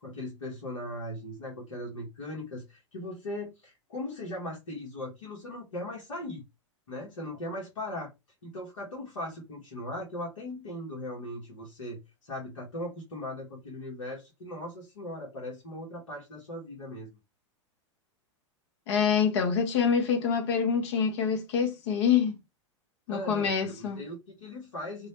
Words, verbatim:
com aqueles personagens, né, com aquelas mecânicas, que você, como você já masterizou aquilo, você não quer mais sair, né? Você não quer mais parar. Então fica tão fácil continuar que eu até entendo realmente você, sabe, tá tão acostumada com aquele universo que, nossa senhora, parece uma outra parte da sua vida mesmo. É, então, você tinha me feito uma perguntinha que eu esqueci no Ah, não, eu começo. perguntei o que que ele faz